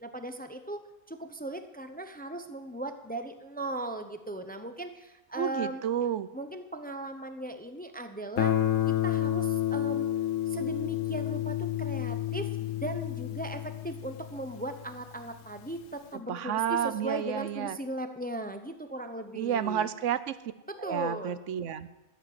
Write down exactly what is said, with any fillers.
Nah, pada saat itu cukup sulit karena harus membuat dari nol gitu. Nah, mungkin, Oh mmm, gitu. mungkin pengalamannya ini adalah kita harus, mmm, sedemikian rupa tuh kreatif dan juga efektif untuk membuat alat-alat tadi tetap Oh berfungsi paham, ya sesuai ya dengan ya. fungsi labnya, gitu kurang Iya emang harus lebih. kreatif ya Kak ya, Betul. berarti ya?